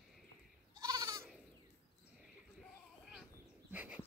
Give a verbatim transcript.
(no speech)